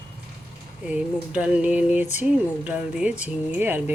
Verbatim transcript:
এই মুগ ডাল নিয়ে নিয়েছি, মুগ ডাল দিয়ে ঝিঙে আর